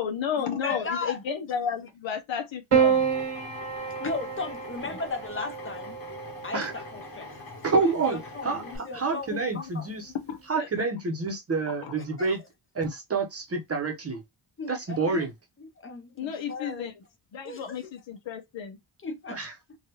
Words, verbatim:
no, no. It's again dialect. We are starting from. No, Tom. Remember that the last time I started first. Come on. How, how can I introduce? How can I introduce the the debate and start to speak directly? That's boring. No, it isn't. That is what makes it interesting.